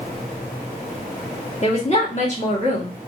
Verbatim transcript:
There was not much more room,